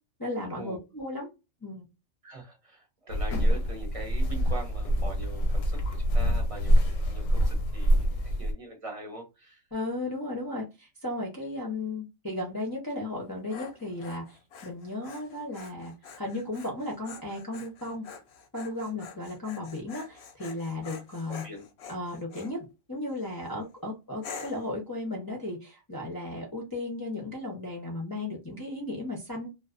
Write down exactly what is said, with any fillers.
Nên là mọi người Ồ. cũng vui lắm. Ừm. Thật là nhớ từ những cái vinh quang và bỏ nhiều cảm xúc của chúng ta và nhiều nhiều công sức thì sẽ nhớ như là dài, đúng không? Ừ, đúng rồi, đúng rồi. Xong rồi cái, ưm, thì gần đây nhất, cái lễ hội gần đây nhất thì là mình nhớ đó là hình như cũng vẫn là con à, con Đu Con, con Đu Gong được gọi là con bò biển á, thì là được, ờ, Bò biển. ờ, được giải nhất. Giống như là ở ở ở cái lễ hội ở quê mình á thì, gọi là, ưu tiên cho những cái lồng đèn nào mà mang được những cái ý nghĩa mà xanh.